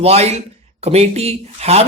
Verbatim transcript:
while committee having